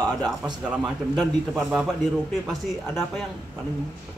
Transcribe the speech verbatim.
ada apa segala macam. Dan di tempat Bapak di Rope pasti ada apa yang paling